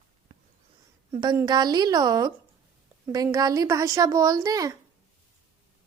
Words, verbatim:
बंगाली लोग बंगाली भाषा बोलते हैं।